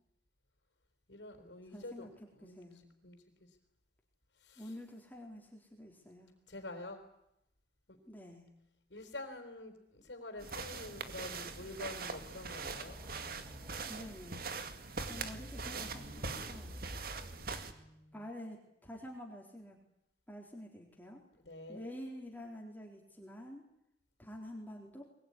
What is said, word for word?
이런 의자도 움직여서 오늘도 사용했을 수도 있어요. 제가요? 네. 일상생활에 쓰이는 그런 물건은 어떤 거예요? 네. 아, 네. 다시 한번 말씀해, 말씀해 드릴게요. 네. 매일 일어난 적이 있지만 단 한 번도